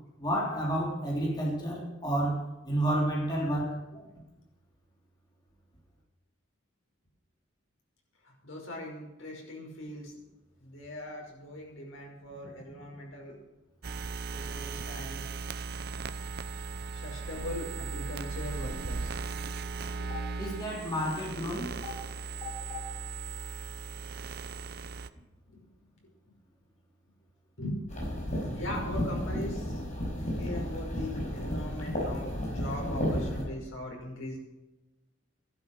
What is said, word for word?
What about agriculture or environmental work? Those are interesting fields. There is growing demand for environmental specialists and sustainable agriculture workers. Is that market growing? Yeah, more companies care about the environment, of job opportunities are increasing.